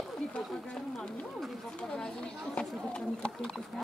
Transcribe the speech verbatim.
Die Papagei, Mami, die Papagei.